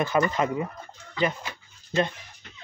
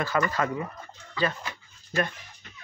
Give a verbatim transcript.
খাবে থাকবে, যা যা।